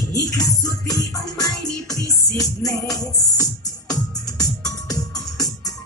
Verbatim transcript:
Ikasuti ang may nipisig mes.